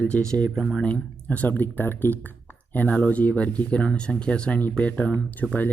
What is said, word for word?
જે છે એ પ્રમાણે અશાબ્દિક તાર્કિક એનાલોજી વર્ગીકરણ સંખ્યા શ્રેણી પેટર્ન છુપાયેલી